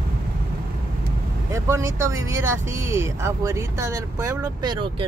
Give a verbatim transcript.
Es bonito vivir así, afuerita del pueblo, pero que